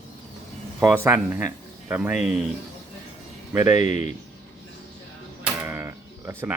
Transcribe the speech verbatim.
คอสั้นนะฮะทำให้ไม่ได้ลักษณะ